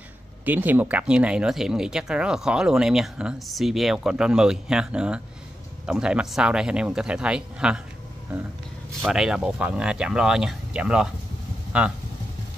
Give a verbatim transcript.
Kiếm thêm một cặp như này nữa thì em nghĩ chắc rất là khó luôn em nha. Đó, xê vê lờ Control mười ha. Đó. Tổng thể mặt sau đây anh em mình có thể thấy ha. Đó. Và đây là bộ phận chạm lo nha, chạm lo ha.